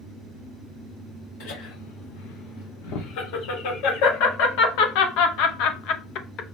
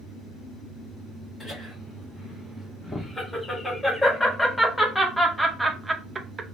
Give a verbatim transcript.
(no speech)